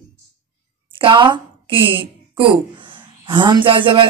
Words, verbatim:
का की कु, हमजा जबर